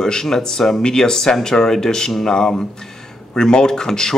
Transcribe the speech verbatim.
version. It's a Media Center Edition um, remote control.